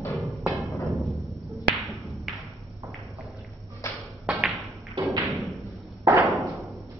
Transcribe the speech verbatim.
(no speech)